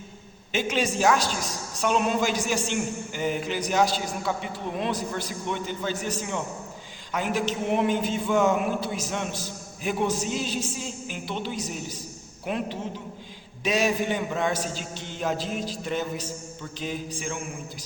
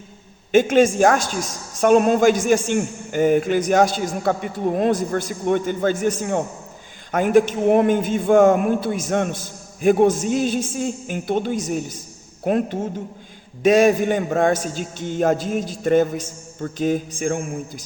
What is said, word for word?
Eclesiastes, Salomão vai dizer assim, é, Eclesiastes no capítulo onze, versículo oito, ele vai dizer assim, ó, ainda que o homem viva muitos anos, regozije-se em todos eles, contudo, deve lembrar-se de que há dias de trevas, porque serão muitos.